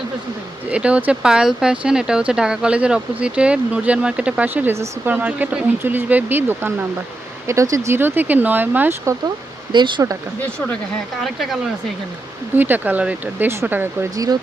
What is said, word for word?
এটা হচ্ছে পায়েল ফ্যাশন, এটা হচ্ছে ঢাকা কলেজের অপোজিটে নূরজাহান মার্কেটের পাশে রেজা সুপার মার্কেট, উনচল্লিশ বাই বি দোকান নাম্বার। এটা হচ্ছে জিরো থেকে নয় মাস কত দেড়শো টাকা দেড়শো টাকা হ্যাঁ, আরেকটা কালার আছে এখানে, দুইটা কালার, এটা দেড়শো টাকা করে জিরো